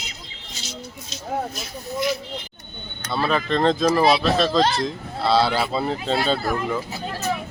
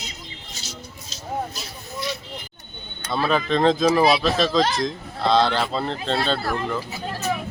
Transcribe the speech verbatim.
আমরা ট্রেনের জন্য অপেক্ষা করছি, আর এখনই ট্রেনটা ঢুকলো।